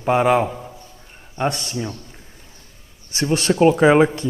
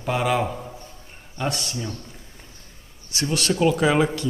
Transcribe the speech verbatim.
parar, ó, assim, ó. Se você colocar ela aqui